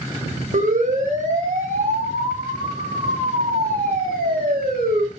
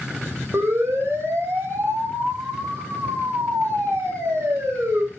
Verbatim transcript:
(no speech)